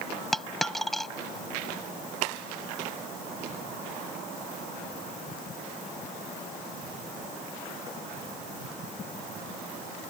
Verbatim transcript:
(no speech)